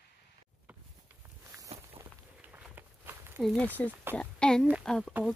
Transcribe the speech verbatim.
And this is the end of Old